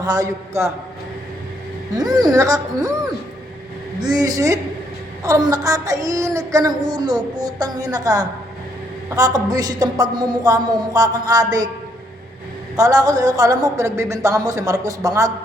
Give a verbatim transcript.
Hayop ka. Hmm, nakak... Hmm. Visit? Parang nakakainit ka ng ulo. Putang ina ka. Nakakabwisit ang pagmumukha mo. Mukha kang adik. Kala ko, kala mo, pinagbibintangan mo si Marcos Bangag.